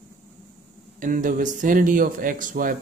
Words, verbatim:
in the vicinity of X Y